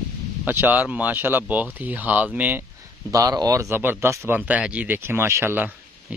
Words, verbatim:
अचार माशाल्लाह बहुत ही हाज़मे दार और ज़बरदस्त बनता है जी। देखें माशाल्लाह